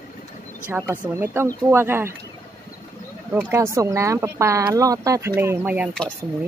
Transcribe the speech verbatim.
ชาวเกาะสมุยไม่ต้องกลัวค่ะโครงการส่งน้ำประปาลอดใต้ทะเลมายังเกาะสมุย